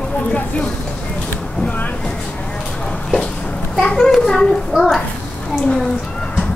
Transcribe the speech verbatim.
That one's on the floor. I know.